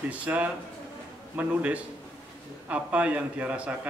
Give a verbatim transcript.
bisa menulis apa yang dia rasakan